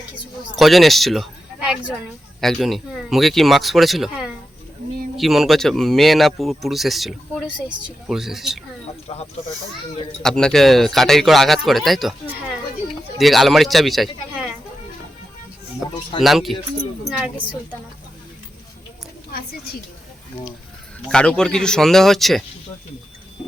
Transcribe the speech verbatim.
কজন এসেছিল? একজনই। একজনই? মুখে কি মাস্ক পরেছিল? হ্যাঁ। কি মনে করছে মেয়ে না পুরুষ এসেছিল? পুরুষ এসেছিল। পুরুষ এসেছিল। আপনাকে কাটারি করে আঘাত করে তাই তো? হ্যাঁ। দিয়ে আলমারির চাবি চাই? হ্যাঁ। নাম কি? নার্গিস সুলতানা। কার উপর কিছু সন্দেহ হচ্ছে?